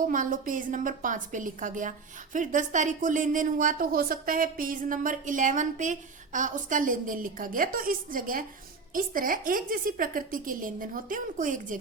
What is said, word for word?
तो मान लो page number पांच पे लिखा गया, फिर दस तारीख को लेन देन हुआ तो हो सकता है पेज नंबर इलेवन पे आ, उसका लेन देन लिखा गया। तो इस जगह इस तरह एक जैसी प्रकृति के लेन देन होते हैं, उनको एक जगह